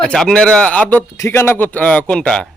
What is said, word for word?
আচ্ছা, আপনার আদত ঠিকানা কোনটা?